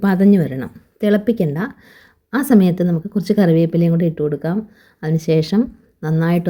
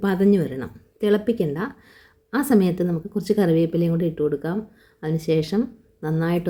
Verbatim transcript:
പതഞ്ഞ് വരണം, തിളപ്പിക്കണ്ട. ആ സമയത്ത് നമുക്ക് കുറച്ച് കറിവേപ്പിലയും കൂടി ഇട്ട് കൊടുക്കാം. അതിനുശേഷം നന്നായിട്ട്